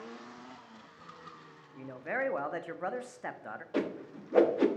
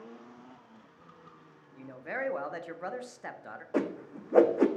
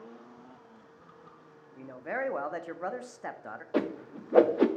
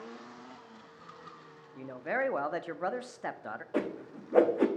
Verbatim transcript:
You know very well that your brother's stepdaughter